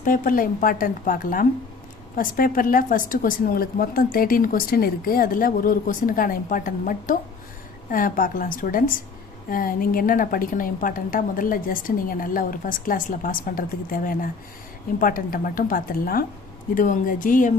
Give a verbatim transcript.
பேப்பரில் இம்பார்ட்டண்ட் பார்க்கலாம். ஃபஸ்ட் பேப்பரில் ஃபஸ்ட்டு கொஸ்டின் உங்களுக்கு மொத்தம் தேர்ட்டீன் கொஸ்டின் இருக்குது. அதில் ஒரு ஒரு கொஸ்டினுக்கான இம்பார்ட்டன்ட் மட்டும் பார்க்கலாம் ஸ்டூடெண்ட்ஸ். நீங்கள் என்னென்ன படிக்கணும் இம்பார்ட்டண்ட்டாக முதல்ல ஜஸ்ட்டு நீங்கள் நல்லா ஒரு ஃபஸ்ட் கிளாஸில் பாஸ் பண்ணுறதுக்கு தேவையான இம்பார்ட்டண்ட்டை மட்டும் பார்த்துடலாம். இது உங்கள் ஜிஎம்